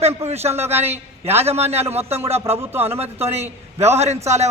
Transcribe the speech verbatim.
పెంపు విషయంలో కానీ యాజమాన్యాలు మొత్తం కూడా ప్రభుత్వ అనుమతితోని వ్యవహరించాలి.